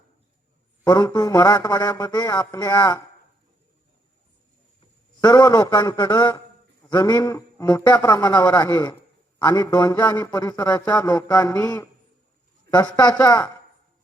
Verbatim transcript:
परंतु मराठवाड्यामध्ये आपल्या सर्व लोकांकडे जमीन मोठ्या प्रमाणावर आहे आणि डोंजा आणि परिसराच्या लोकांनी कष्टाच्या